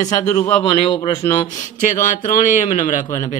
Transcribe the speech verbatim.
સાદુરૂપ આપો ને એવો પ્રશ્ન છે તો આ ત્રણેય એમ નામ રાખવાના.